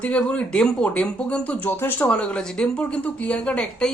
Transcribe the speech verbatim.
থেকে পুরো ডেম্পো ডেম্পো কিন্তু যথেষ্ট ভালো খেলেছে। ডেম্পোর কিন্তু ক্লিয়ার কাট একটাই